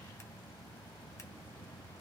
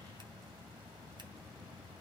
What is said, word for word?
(no speech)